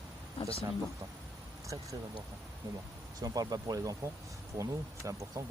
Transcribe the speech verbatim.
Ça, c'est important. Très très important. Mais bon, si on parle pas pour les enfants, pour nous, c'est important.